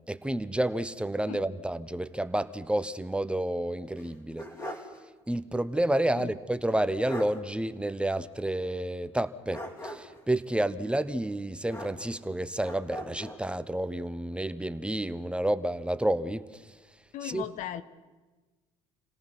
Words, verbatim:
E quindi già questo è un grande vantaggio perché abbatti i costi in modo incredibile. Il problema reale è poi trovare gli alloggi nelle altre tappe, perché al di là di San Francisco, che sai, vabbè, una città, trovi un Airbnb, una roba, la trovi. Più i se motel.